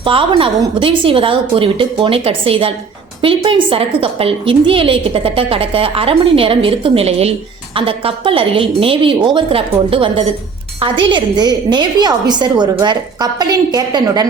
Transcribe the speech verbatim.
பாவனாவும் உதவி செய்வதாக கூறிவிட்டு போனை கட் செய்தாள். பிலிப்பைன்ஸ் சரக்கு கப்பல் இந்திய எல்லையை கிட்டத்தட்ட கடக்க அரை மணி நேரம் இருக்கும் நிலையில் அந்த கப்பல் அருகில் நேவி ஓவர் கிராப்ட் ஒன்று வந்தது. அதிலிருந்து நேவி ஆபீசர் ஒருவர் கப்பலின் கேப்டனுடன்